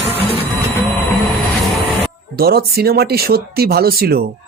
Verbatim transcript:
দরদ সিনেমাটি সত্যি ভালো ছিল।